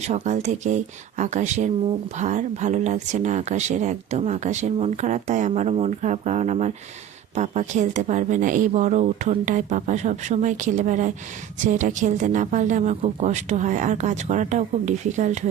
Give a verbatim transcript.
সকাল থেকেই আকাশের মুখ ভার, ভালো লাগছে না আকাশের একদম। আকাশের মন খারাপ, তাই আমারও মন খারাপ, কারণ আমার পাপা খেলতে পারবে না। এই বড় উঠোনটায় পাপা সব সময় খেলে বেড়ায়, সেটা খেলতে না পারলে আমার খুব কষ্ট হয়, আর কাজ করাটাও খুব ডিফিকাল্ট হয়ে